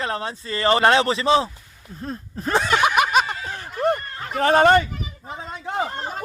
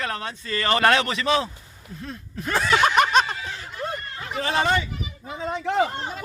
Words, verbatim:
Kalamansi. Oh, lalay, ubusin mo. Lalay! Lalay ko!